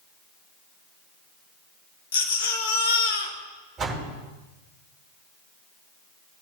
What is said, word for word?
(no speech)